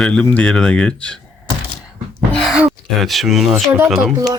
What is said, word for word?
Verelim, diğerine geç. Evet, şimdi bunu aç bakalım.